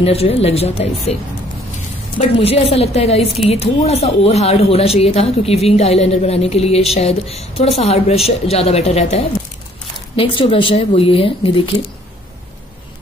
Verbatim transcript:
जो है लग जाता है इससे। बट मुझे ऐसा लगता है गाइज कि ये थोड़ा सा ओवर हार्ड होना चाहिए था, क्योंकि विंग्ड आईलाइनर बनाने के लिए शायद थोड़ा सा हार्ड ब्रश ज्यादा बेटर रहता है। नेक्स्ट जो ब्रश है वो ये है, ये देखिए